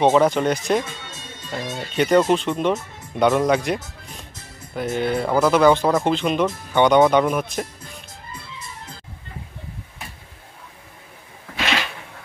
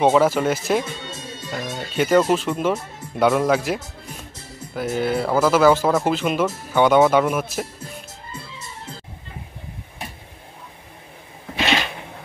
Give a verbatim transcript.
পকোড়া চলে এসছে, খেতেও খুব সুন্দর, দারুণ লাগছে। তাই আপাতত ব্যবস্থাপনা খুবই সুন্দর, খাওয়া দাওয়া দারুণ হচ্ছে।